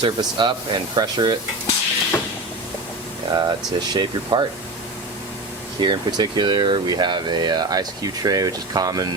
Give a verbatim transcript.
surface up and pressure it uh, to shape your part. Here in particular we have a uh, ice cube tray, which is common